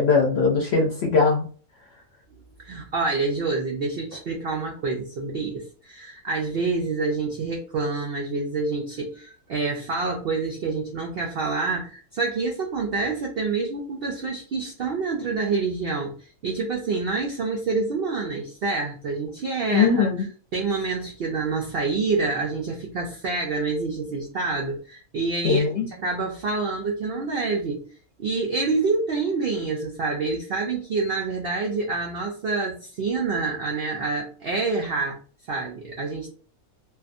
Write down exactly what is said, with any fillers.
do, do cheiro de cigarro. Olha, Josi, deixa eu te explicar uma coisa sobre isso. Às vezes a gente reclama, às vezes a gente é, fala coisas que a gente não quer falar, só que isso acontece até mesmo com pessoas que estão dentro da religião. E tipo assim, nós somos seres humanos, certo? A gente erra, Uhum. tem momentos que na nossa ira a gente fica cega, não existe esse estado, e aí a gente Sim. acaba falando que não deve. E eles entendem isso, sabe? Eles sabem que, na verdade, a nossa sina, a, né, a- é errar, sabe? A gente